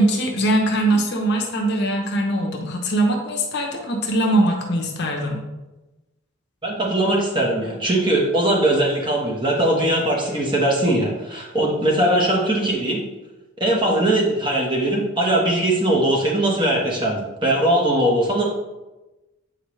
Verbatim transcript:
Ki reenkarnasyon var, sen de reenkarne oldun. Hatırlamak mı isterdin, hatırlamamak mı isterdin? Ben hatırlamak isterdim ya. Çünkü o zaman bir özellik kalmıyor. Zaten o Dünya Partisi gibi hissedersin ya. O, mesela ben şu an Türkiye'deyim. En fazla ne hayal edebilirim? Acaba Bill Gates'in oğlu olsaydım nasıl bir hayat yaşardım? Ben Ronaldo'nun oğlu olsam da